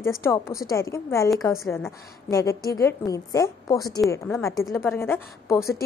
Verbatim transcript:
Just opposite ആയിരിക്കും value കർവ്സിൽ വരുന്നത്. Negative grade means A positive grade. നമ്മൾ മറ്റേതിൽ പറഞ്ഞത് പോസിറ്റീവ്